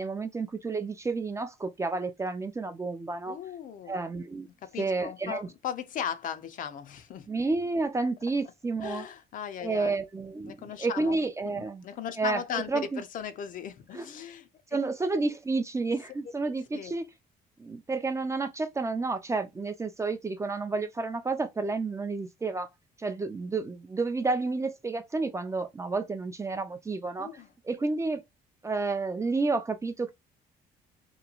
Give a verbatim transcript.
Nel momento in cui tu le dicevi di no, scoppiava letteralmente una bomba, no, Uh, ehm, che capisco. era un Un po' viziata, diciamo. Mia, tantissimo. Ahi, ahi, ahi. Ne Ehm, e conosciamo quindi, ehm, ne conosciamo eh, tante di purtroppo persone così. E sono sono difficili, sì, sono sì. difficili, mhmm, perché non non accettano il no, cioè, nel senso, io ti dico: "No, non voglio fare una cosa", per lei non esisteva. Cioè, do do dovevi dargli mille spiegazioni quando, no, a volte non ce n'era motivo, no, Mh. e quindi, ehm, lì ho capito